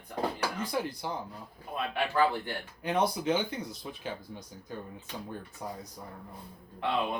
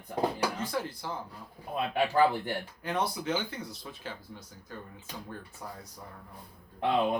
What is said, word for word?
So, you know? You said you saw him, though. Oh, I, I probably did. And also, the other thing is the switch cap is missing, too, and it's some weird size, so I don't know. Oh, well,